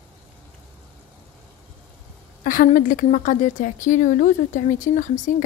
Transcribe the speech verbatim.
راح نمد لك المقادير تاع كيلو لوز وتاع مئتين وخمسين